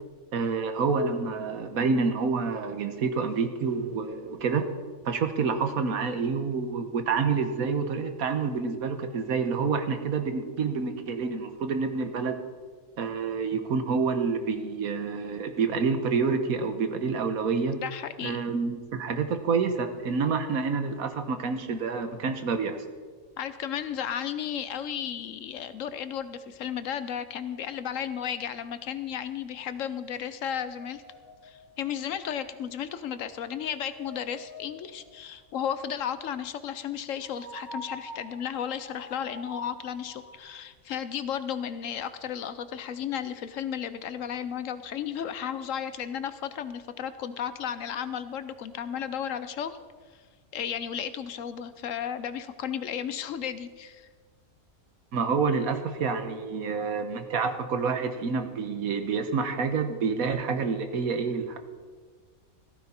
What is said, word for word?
آه، هو لما باين إن هو جنسيته أمريكي و- وكده، فشفت اللي حصل معاه إيه و- واتعامل إزاي، وطريقة التعامل بالنسبة له كانت إزاي. اللي هو إحنا كده بنكيل بمكيالين، المفروض إن ابن البلد آه، يكون هو اللي بي آه، بيبقى ليه البريوريتي أو بيبقى ليه الأولوية ده حقيقي. آم، في الحاجات الكويسة. إنما إحنا هنا للأسف ما كانش ده ما كانش ده بيحصل. عارف كمان زعلني قوي دور ادوارد في الفيلم ده ده كان بيقلب عليا المواجع لما كان يعني بيحب مدرسة زميلته. هي مش زميلته، هي كانت زميلته في المدرسة، بعدين هي بقت مدرسة انجليش، وهو فضل عاطل عن الشغل عشان مش لاقي شغل، فحتى مش عارف يتقدم لها ولا يصرح لها لان هو عاطل عن الشغل. فدي برضو من اكتر اللقطات الحزينة اللي في الفيلم اللي بتقلب عليا المواجع وتخليني ببقى عاوز اعيط، لان انا في فترة من الفترات كنت عاطلة عن العمل برضو، كنت عمالة ادور على شغل يعني ولقيته بصعوبة، فده بيفكرني بالايام السوداء دي. ما هو للأسف يعني آه، ما أنت عارفة كل واحد فينا بي بيسمع حاجة بيلاقي الحاجة اللي هي إيه